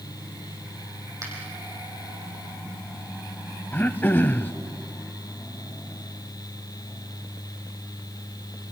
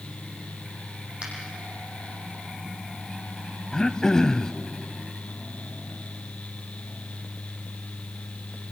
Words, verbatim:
(no speech)